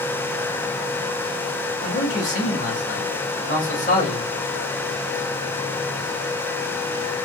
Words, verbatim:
I heard you singing last night. It sounds so solid.